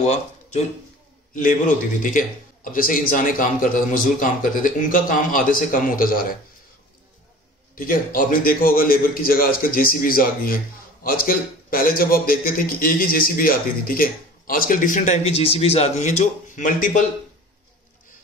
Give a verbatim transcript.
हुआ जो लेबर होती थी, ठीक है। अब जैसे इंसान काम करता था, मजदूर काम करते थे, उनका काम आधे से कम होता जा रहा है, ठीक है। आपने देखा होगा लेबर की जगह आजकल जेसीबीज आ गई हैं। आजकल पहले जब आप देखते थे कि एक ही जेसीबी आती थी, ठीक है, आजकल डिफरेंट टाइप की जेसीबीज आ गई हैं जो मल्टीपल